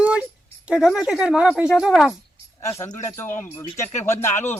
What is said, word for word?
કે ગમે તે કર મારા પૈસા તો બરાબર આ સંદુડે તો આમ વિચાર કરી હોદ ના આલો